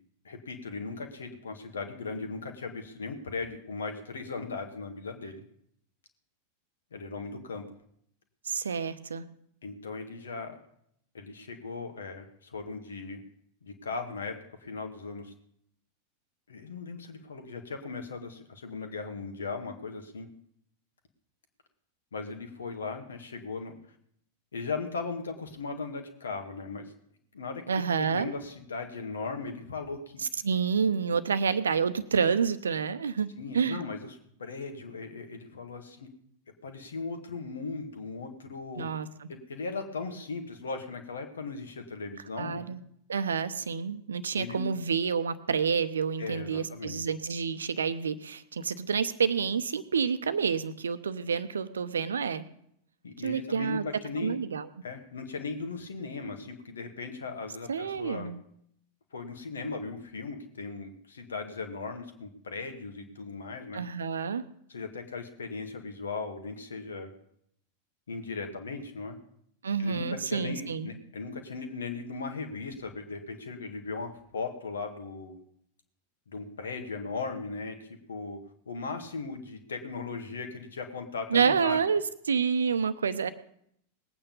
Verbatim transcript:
Repito, ele nunca tinha ido para uma cidade grande, ele nunca tinha visto nenhum prédio com mais de três andares na vida dele. Ele era homem do campo. Certo. Então ele já ele chegou, é, eles foram de, de carro na época, no final dos anos. Eu não lembro se ele falou que já tinha começado a Segunda Guerra Mundial, uma coisa assim. Mas ele foi lá, né, chegou no... Ele já não estava muito acostumado a andar de carro, né? Mas na hora que ele foi vendo a Aham. cidade enorme, ele falou que Sim, outra realidade, outro trânsito, né. Sim, não, mas os prédios, e e ele falou assim, eh, parecia um outro mundo, um outro Nossa. ele ele era tão simples, lógico, naquela época não existia televisão, né. Claro. Aham, sim. Não tinha como Ele ver ou uma prévia ou É, entender as coisas exatamente. antes de chegar e ver. Tinha que ser tudo na experiência empírica mesmo, que eu tô vivendo, que eu tô vendo é. E Que e ele também legal, de nunca certa tinha forma nem legal. é, não tinha nem ido no cinema, assim, porque de repente a às vezes a pessoa Sério? foi no cinema ver um filme que tem um cidades enormes com prédios e tudo mais, né. Aham. Você já tem aquela experiência visual, nem que seja indiretamente, não é. Ele Uhum, nunca tinha sim, nem sim. nem ele nunca tinha nem nem lido uma revista, ver de repente ele ele vê uma foto lá do de um prédio enorme, né, tipo, o máximo de tecnologia que ele tinha contato era um rádio. Aham, sim, uma coisa